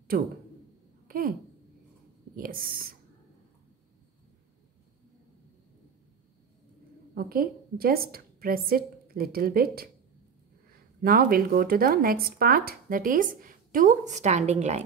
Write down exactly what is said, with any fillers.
two. Okay. Yes. Okay, just press it little bit. Now we'll go to the next part, that is two standing lines.